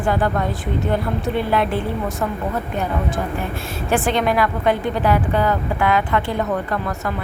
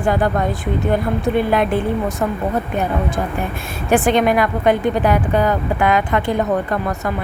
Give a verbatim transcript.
ज़्यादा बारिश हुई थी और अल्हम्दुलिल्लाह डेली मौसम बहुत प्यारा हो जाता है। जैसे कि मैंने आपको कल भी बताया था बताया था कि लाहौर का मौसम